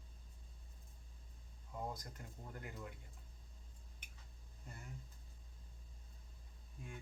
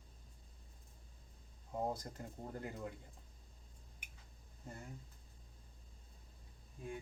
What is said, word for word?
ആവശ്യത്തിന് കൂടുതൽ എരിവ് അടിക്കാം.